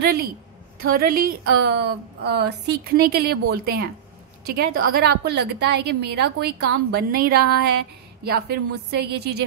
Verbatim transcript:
Thoroughly thoroughly सीखने के लिए बोलते हैं, ठीक है। तो अगर आपको लगता है कि मेरा कोई काम बन नहीं रहा है या फिर मुझसे ये चीज़ें